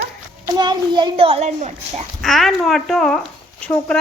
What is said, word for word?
અને આ real dollar not છે. આ નોટો છોકરા